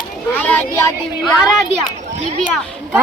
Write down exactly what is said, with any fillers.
ఆరాధ్య దివ్య ఆరాధ్య దివ్య